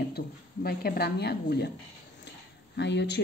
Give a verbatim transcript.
vai quebrar minha agulha. Aí eu tirei